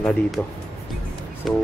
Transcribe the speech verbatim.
dito. So